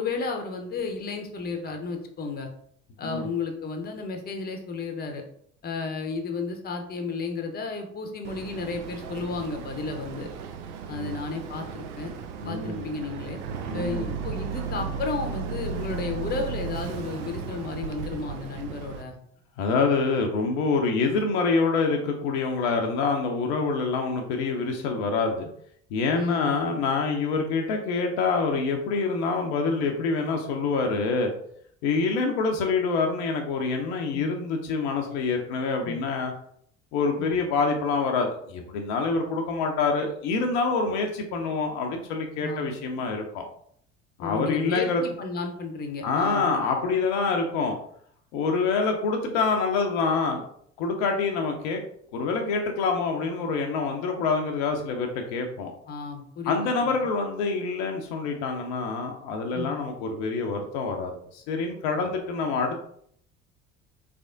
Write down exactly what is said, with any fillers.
ஒருவேள அவரு வந்து இல்லைன்னு சொல்லிடுறாருன்னு வச்சுக்கோங்க. அ ம். உங்களுக்கு வந்து அந்த மெசேஜ்லயே சொல்லிடுறாரு. அ இது வந்து சாத்தியம் இல்லைங்கிறத பூசி முழுகி நெறைய பேர் சொல்லுவாங்க பதில வந்து. அத ம். நானே பார்த்துருக்கேன். ம். பார்த்துருப்பீங்க நீங்களே. அ இப்போ இதுக்கு அப்புறம் வந்து உங்களுடைய உறவுல ஏதாவது ஒரு விரிசல் மாரி வந்துருமா அந்த நண்பரோட? அதாவது ரொம்ப ஒரு எதிர்மறையோட இருக்கக்கூடியவங்களா இருந்தா, அந்த உறவுலலாம் ஒண்ணும் பெரிய விரிசல் வராது. ஏன்னா, ம். நான் இவர்கிட்ட கேட்டா, அவரு எப்படி இருந்தாலும் பதில் எப்படி வேணா சொல்லுவாரு. இல்லன்னு கூட சொல்லிடுவாருன்னு எனக்கு ஒரு எண்ணம் இருந்துச்சு மனசுல ஏற்கனவே ம். அப்படின்னா, ஒரு பெரிய பாதிப்புலாம் வராது. எப்படி இருந்தாலும் இவர் குடுக்க மாட்டாரு. இருந்தாலும் ஒரு முயற்சி பண்ணுவோம் அப்படின்னு சொல்லி கேட்ட ஆ. விஷயமா இருக்கும். ஓ! அவர் நீங்க இல்லங்கிறது முயற்சி பண்ணலான்னு பண்றீங்க. ஆ ஆ. அப்படி தான் இருக்கும். ஒரு வேள குடுத்துட்டா நல்லது தான். குடுக்காட்டி நம்ம கேக் ஒரு வேள கேட்டுருக்கலாமோ அப்படின்னு ஒரு எண்ணம் வந்துரக்கூடாதுங்கிறதுக்காக சில பேர்ட்ட கேட்போம். ஆ அந்த புரியுது. நபர்கள் வந்து இல்லன்னு சொல்லிட்டாங்கன்னா, ம். அதுலலாம் நமக்கு ஒரு பெரிய வருத்தம் வராது. சரின்னு கடந்துட்டு நம்ம அடுத்